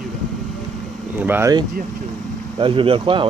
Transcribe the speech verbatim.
Bah oui. Là, je veux bien le croire. Ouais.